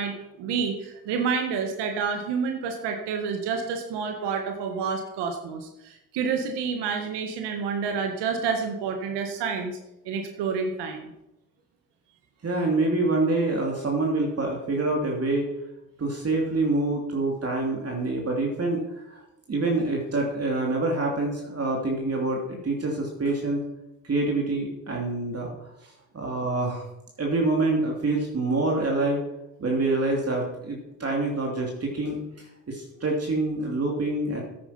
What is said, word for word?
might be reminders that our human perspective is just a small part of a vast cosmos. Curiosity, imagination, and wonder are just as important as science in exploring time. Yeah, and maybe one day uh, someone will fi- figure out a way to safely move through time. And but even even if that uh, never happens, uh, thinking about it teaches us patience, creativity, and uh, uh, every moment feels more alive when we realize that it, time is not just ticking; it's stretching, looping, and